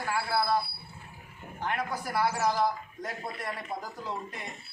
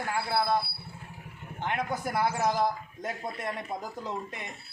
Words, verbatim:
నాకు రాదా, ఆయనకు వస్తే నాకు రాదా, లేకపోతే అనే పద్ధతిలో ఉంటే